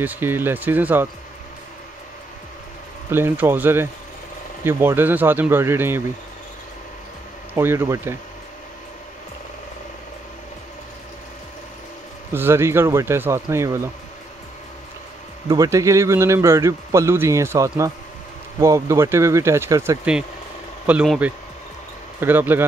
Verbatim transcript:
इसकी लेसेस हैं, साथ प्लेन ट्राउज़र है, ये बॉर्डर्स हैं, साथ एम्ब्रॉयडर्ड हैं ये भी, और ये दुपट्टे हैं, जरी का दुपट्टा है साथ में। ये वाला दुपट्टे के लिए भी उन्होंने एम्ब्रॉयडरी पल्लू दिए हैं साथ ना, वो आप दुपट्टे पे भी अटैच कर सकते हैं पल्लुओं पे अगर आप लगा